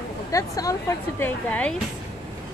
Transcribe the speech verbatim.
That's all for today, guys.